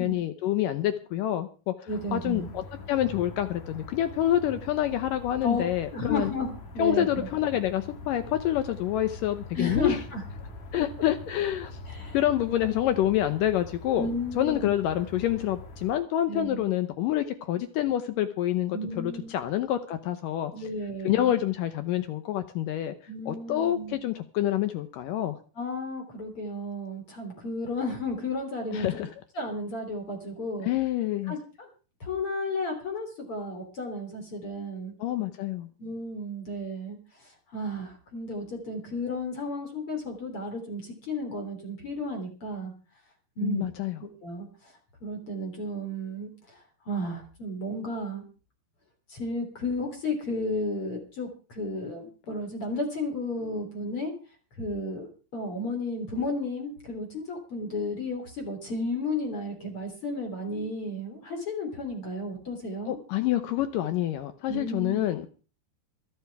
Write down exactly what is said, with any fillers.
당연히 도움이 안 됐고요. 뭐 "아 좀 네네. 어떻게 하면 좋을까?" 그랬더니 "그냥 평소대로 편하게 하라."고 어. 하는데 그러면 평소대로 네네네. 편하게 내가 소파에 퍼질러져 누워 있어도 되겠니? 그런 부분에서 정말 도움이 안 돼 가지고 저는 음. 그래도 나름 조심스럽지만 또 네. 한편으로는 너무 이렇게 거짓된 모습을 보이는 것도 별로 좋지 음. 않은 것 같아서 네. 균형을 좀 잘 잡으면 좋을 것 같은데 어떻게 음. 좀 접근을 하면 좋을까요? 아 그러게요. 참 그런 그런 자리는 좀 쉽지 않은 자리여 가지고 예. 사실 편 편할래야 편할 수가 없잖아요 사실은. 어 맞아요. 음 네. 아 근데 어쨌든 그런 상황 속에서도 나를 좀 지키는 거는 좀 필요하니까 음 음 맞아요. 그러게요. 그럴 때는 좀 아 좀 뭔가 질 그 혹시 그쪽 그 뭐라 그러지? 남자친구분의 그 어 어머님, 부모님 그리고 친척분들이 혹시 뭐 질문이나 이렇게 말씀을 많이 하시는 편인가요? 어 어떠세요? 아니요. 그것도 아니에요. 사실 음. 저는